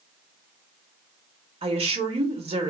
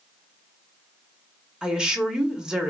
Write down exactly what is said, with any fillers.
I assure you there